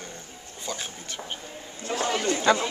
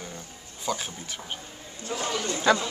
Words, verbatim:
vakgebied.